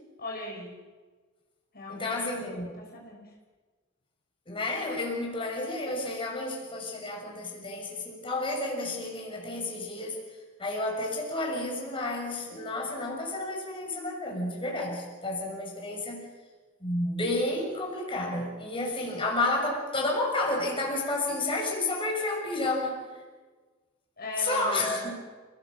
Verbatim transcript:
Olha aí. Realmente. Então, assim, precedente. Né? Eu me planejei, eu achei realmente que fosse chegar com antecedência, assim, talvez ainda chegue, ainda tenha esses dias, aí eu até te atualizo, mas, nossa, não tá sendo uma experiência bacana, de verdade, tá sendo uma experiência bem complicada, e assim, a mala tá toda montada, tem que estar com o espacinho certinho, só pra enfiar o pijama, é, só.